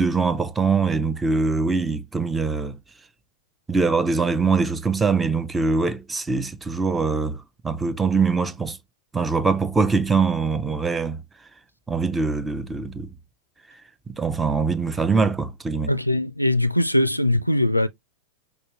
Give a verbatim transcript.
de gens importants et donc euh, oui, comme il y a, il doit y avoir des enlèvements et des choses comme ça, mais donc euh, ouais, c'est c'est toujours euh, un peu tendu. Mais moi, je pense, enfin, je vois pas pourquoi quelqu'un aurait envie de, de, de, de- enfin envie de me faire du mal, quoi, entre guillemets. Ok. Et du coup, ce, ce- du coup, bah,